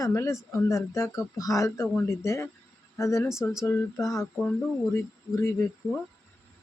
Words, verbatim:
ಆಮೇಲೆ ಒಂದು ಅರ್ಧ ಕಪ್ ಹಾಲು ತೊಗೊಂಡಿದ್ದೆ, ಅದನ್ನು ಸ್ವಲ್ಪ ಸ್ವಲ್ಪ ಹಾಕ್ಕೊಂಡು ಉರಿ ಉರಿಬೇಕು.